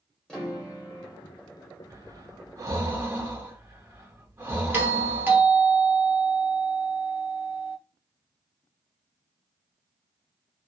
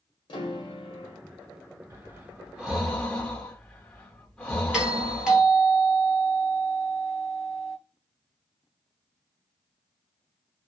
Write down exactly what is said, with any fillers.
(no speech)